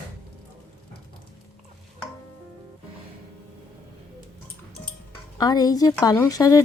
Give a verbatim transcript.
আর এই যে পালং শাকের